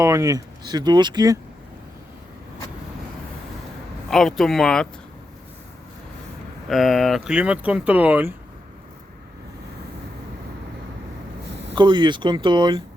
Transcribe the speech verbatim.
Сідушки, автомат, клімат-контроль, круїз-контроль.